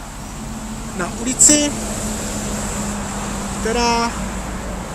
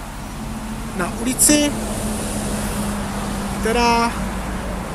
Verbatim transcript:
na ulici, která